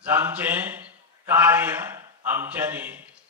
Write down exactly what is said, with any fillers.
जांचे कार्य आमच्यांनी